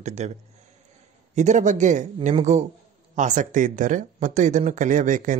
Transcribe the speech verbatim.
ಕೊಟ್ಟಿದ್ದೇವೆ. ಇದರ ಬಗ್ಗೆ ನಿಮಗೂ ಆಸಕ್ತಿ ಇದ್ದರೆ ಮತ್ತು ಇದನ್ನು ಕಲಿಯಬೇಕೆಂದು